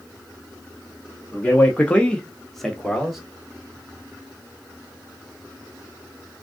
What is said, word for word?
"We'll get away quickly," said Quarles.